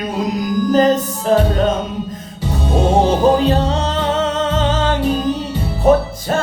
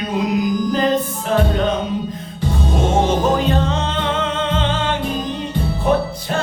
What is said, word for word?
내 사랑 고향이 고창